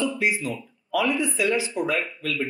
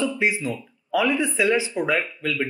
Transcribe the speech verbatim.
Also please note, only the seller's product will be